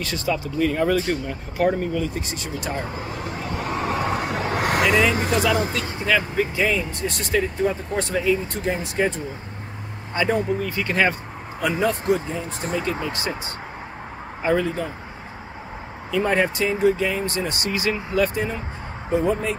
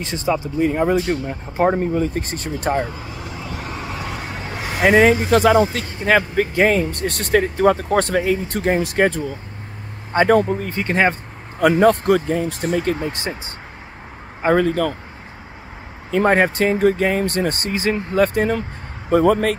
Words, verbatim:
He should stop the bleeding. I really do, man. A part of me really thinks he should retire. And it ain't because I don't think he can have big games. It's just that throughout the course of an eighty-two game schedule, I don't believe he can have enough good games to make it make sense. I really don't. He might have ten good games in a season left in him, but what makes